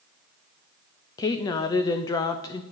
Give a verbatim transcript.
Kate nodded and dropped